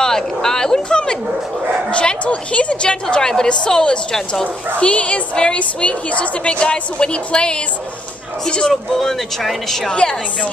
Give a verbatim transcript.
I wouldn't call him a gentle, he's a gentle giant, but his soul is gentle. He is very sweet. He's just a big guy, so when he plays, he's just a little bull in the china shop. Yes. Thing going